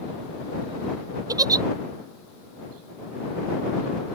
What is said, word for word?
(no speech)